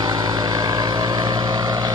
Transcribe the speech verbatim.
(no speech)